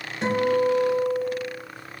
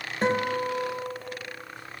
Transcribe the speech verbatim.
(no speech)